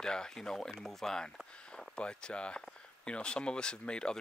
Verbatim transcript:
uh, you know, and move on. But, uh, you know, some of us have made other